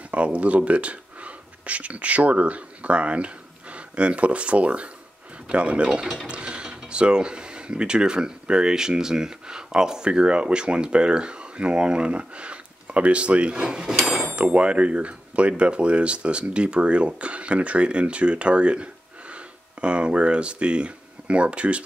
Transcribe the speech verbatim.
a little bit sh shorter grind and then put a fuller down the middle. So it'll be two different variations, and I'll figure out which one's better in the long run. Obviously, the wider your blade bevel is, the deeper it'll penetrate into a target, uh, whereas the more obtuse